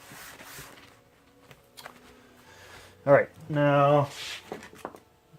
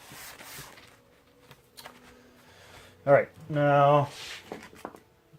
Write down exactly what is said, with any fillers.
All right, now